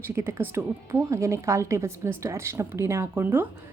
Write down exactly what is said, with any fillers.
ರುಚಿಗೆ ತಕ್ಕಷ್ಟು ಉಪ್ಪು ಹಾಗೆಯೇ ಕಾಲು ಟೇಬಲ್ ಸ್ಪೂನಷ್ಟು ಅರಿಶಿನ ಪುಡಿನ ಹಾಕ್ಕೊಂಡು